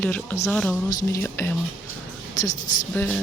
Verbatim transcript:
Зара у розмірі М. Це